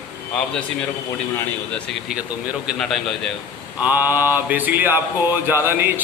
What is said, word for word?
आप जैसी मेरे को बॉडी बनानी हो, जैसे कि ठीक है, तो मेरे को कितना टाइम लग जाएगा? बेसिकली आपको ज़्यादा नहीं